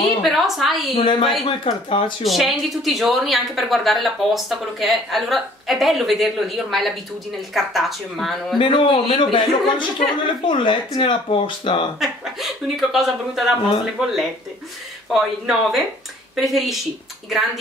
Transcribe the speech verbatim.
Sì, no, però sai, non è mai vai, come il cartaceo. Scendi tutti i giorni anche per guardare la posta, quello che è. Allora è bello vederlo lì, ormai l'abitudine, il cartaceo in mano. Meno, meno bello quando si trovano le bollette nella posta. L'unica cosa brutta della posta, eh. le bollette. Poi nove, preferisci i grandi